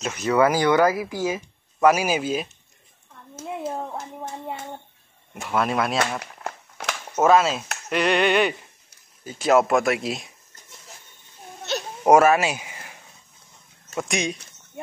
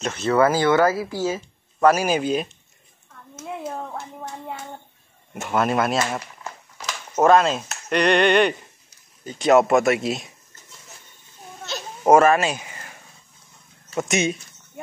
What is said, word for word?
Loh, yo wani ora iki piye? Wanine piye? Wanine yo wani-wani anget. Wani-wani anget. Ora ne. Hei, iki apa to iki? Ora ne. Wedi.